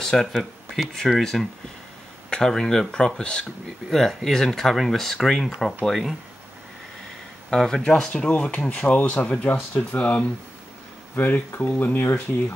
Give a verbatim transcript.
that the picture isn't covering the proper sc uh, isn't covering the screen properly. I've adjusted all the controls. I've adjusted the um, vertical linearity,